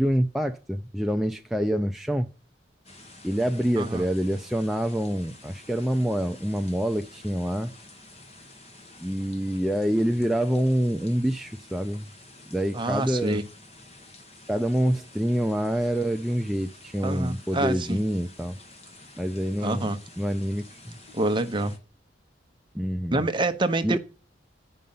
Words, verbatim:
um impacto, geralmente caía no chão, ele abria, tá Aham. ligado? Ele acionava um, acho que era uma mola, uma mola que tinha lá, e aí ele virava um, um bicho, sabe? Daí Ah, cada, sei. cada monstrinho lá era de um jeito, tinha um Aham. Ah, sim. poderzinho e tal. Mas aí no, Aham. no anime. Pô, legal. Uhum. Na- É, também E, tem.